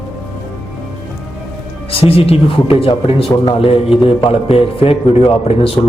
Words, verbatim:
CCTV footage அப்படின்னு சொன்னாலே இது பல பேர் ஃபேக் வீடியோ அப்படின்னு சொல்லுவாங்க.